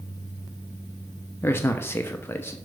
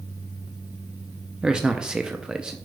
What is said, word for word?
There's not a safer place.